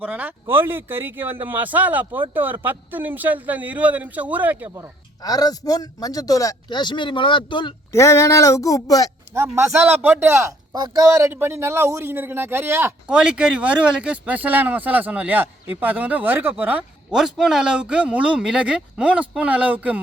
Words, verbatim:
போறோம்னா கோழி கறிக்கு வந்து மசாலா போட்டு ஒரு பத்து நிமிஷத்துல இருந்து இருபது நிமிஷம் ஊற வைக்க போறோம். அரை ஸ்பூன் மஞ்சத்தூள், காஷ்மீரி மிளகாத்தூள், தேவையான அளவுக்கு உப்பு, நான் மசாலா போட்டு பக்காவா ரெடி பண்ணி நல்லா ஊறிக்கின்னு இருக்குண்ணா கறியா. கோழிக்கறி வறுவலுக்கு ஸ்பெஷலான மசாலா சொன்னோம் இல்லையா, இப்போ அதை வந்து வறுக்க போறோம். ஒரு ஸ்பூன் அளவுக்கு முழு மிளகு, மூணு ஸ்பூன் அளவுக்கு